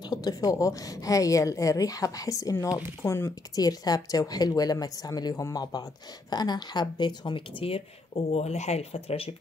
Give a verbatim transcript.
تحطي فوقه هاي الريحة، بحس انه بيكون كتير ثابتة وحلوة لما تستعمليهم مع بعض. فانا حبيتهم كتير ولهاي الفترة جبت